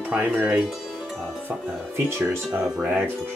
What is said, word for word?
primary uh, uh, features of RAG